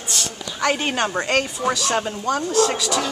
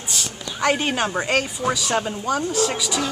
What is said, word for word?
I D number A four seven one six two